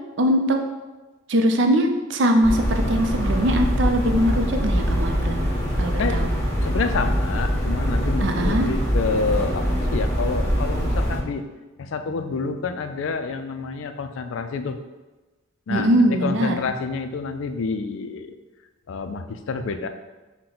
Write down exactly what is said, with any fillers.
Untuk jurusannya sama seperti yang sebelumnya atau lebih mengerucut nih yang kamu ambil? Sebenarnya sebenarnya sama, nanti uh-huh. ke apa sih ya, kalau kalau misalkan di S satu dulu kan ada yang namanya konsentrasi tuh. Nah, mm-hmm, nanti konsentrasinya benar. Itu nanti di uh, magister beda.